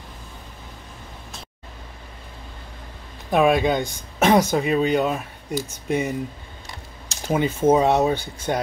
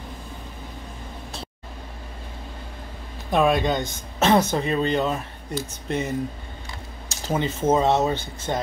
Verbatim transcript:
Alright guys, so here we are. It's been twenty-four hours exactly.